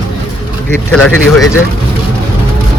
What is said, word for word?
ভিড় ঠেলাঠেলি হয়েছে।